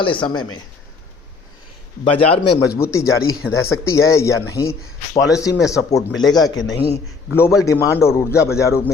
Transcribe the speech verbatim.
वाले समय में बाज़ार में मजबूती जारी रह सकती है या नहीं, पॉलिसी में सपोर्ट मिलेगा कि नहीं, ग्लोबल डिमांड और ऊर्जा बाज़ारों में